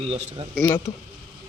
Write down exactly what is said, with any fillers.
দশ টাকা না তো